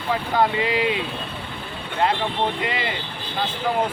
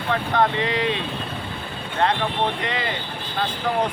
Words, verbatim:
పట్టాలి, లేకపోతే నష్టం